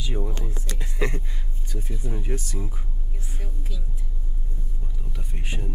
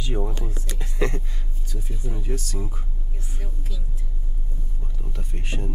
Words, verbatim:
De ontem. Sexta-feira foi no dia cinco. E o seu quinta. O portão tá fechando.